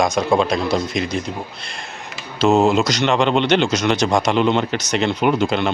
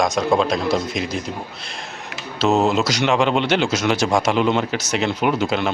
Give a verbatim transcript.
আসার কভারটা কিন্তু আমি ফ্রি দিয়ে দিব। তো লোকেশনটা আবার বলে দিই, লোকেশনটা হচ্ছে ভাতাল উলু মার্কেট, সেকেন্ড ফ্লোর, দোকানের নাম